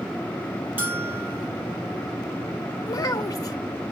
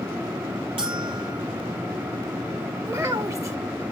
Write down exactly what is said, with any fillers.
Mouse.